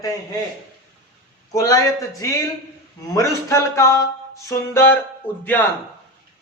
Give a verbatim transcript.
हैं। कोलायत झील मरुस्थल का सुंदर उद्यान।